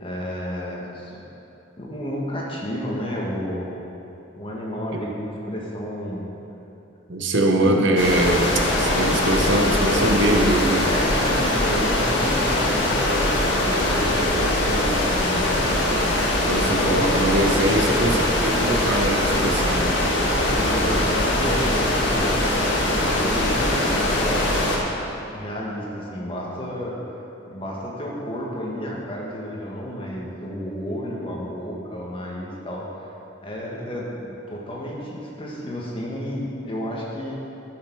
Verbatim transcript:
um, um catino, né? O, um animal ali com expressão. Ser humano, é, expressão, expressão dele, né? Você colocar uma você consegue colocar uma expressão. Realismo, assim, basta, basta ter o corpo ali e a cara que seja, não, mas o olho, a boca, o nariz e tal, é, é totalmente expressivo, assim, e eu acho que